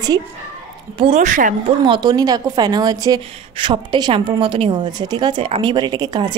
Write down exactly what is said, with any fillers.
পুরো শ্যাম্পুর মতনই দেখো ফেনা হয়েছে, সবটাই শ্যাম্পুর মতনই হয়েছে। ঠিক আছে, আমি এবার এটাকে কাজে